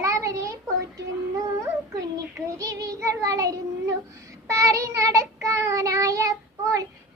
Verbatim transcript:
അവരെ പോറ്റുന്നു, കുഞ്ഞിക്കുരുവികൾ വളരുന്നു, പാറി നടക്കാനായപ്പോൾ